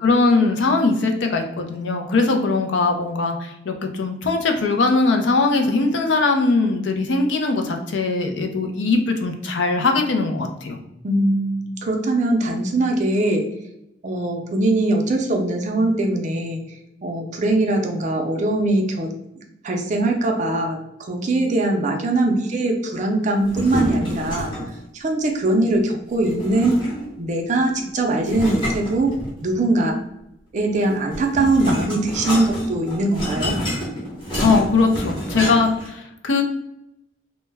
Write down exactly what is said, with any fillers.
그런 상황이 있을 때가 있거든요. 그래서 그런가 뭔가 이렇게 좀 통제 불가능한 상황에서 힘든 사람들이 생기는 것 자체에도 이입을 좀 잘하게 되는 것 같아요. 음. 그렇다면 단순하게 어 본인이 어쩔 수 없는 상황 때문에 어 불행이라든가 어려움이 겨 발생할까 봐 거기에 대한 막연한 미래의 불안감뿐만이 아니라 현재 그런 일을 겪고 있는 내가 직접 알지는 못해도 누군가에 대한 안타까운 마음이 드시는 것도 있는 건가요? 어 그렇죠. 제가 그